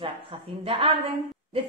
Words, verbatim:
Jacinda Arden